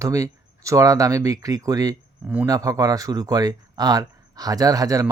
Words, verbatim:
প্রথমে চড়া দামে বিক্রি করে মুনাফা করা শুরু করে আর হাজার হাজার